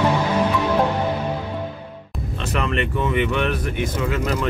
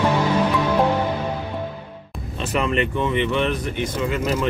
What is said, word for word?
अस्सलाम वालेकुम व्यूअर्स, इस वक्त मैं